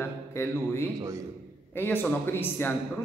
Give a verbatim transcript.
che è lui, so io. E io sono Christian